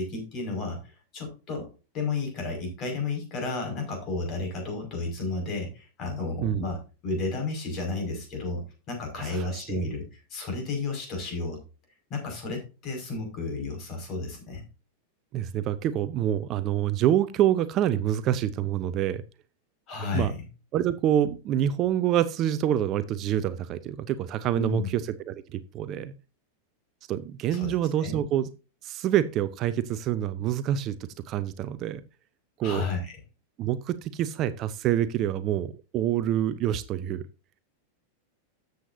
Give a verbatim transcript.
敵っていうのは、ちょっとでもいいから、いっかいでもいいから、なんかこう誰かとドイツ語で、あの、うん。まあ、腕試しじゃないですけど、なんか会話してみる。それで良しとしよう。なんかそれってすごく良さそうですね。ですね。やっぱ結構もう、あの、状況がかなり難しいと思うので、まあ、はい。割とこう、日本語が通じるところだと割と自由度が高いというか、結構高めの目うん。標設定ができる一方で、ちょっと現そう状はどうしてもですね。こう、全てを解決するのは難しいとちょっと感じたので、こはい。う、目的さえ達成できればもうオール良しという